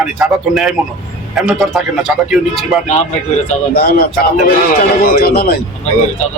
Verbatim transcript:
মানে চাঁদা তো ন্যায় মনে হয়, এমনি তো আর থাকেন না, চাঁদা কেউ নিচ্ছি বা না, আমরা চাঁদা নাই।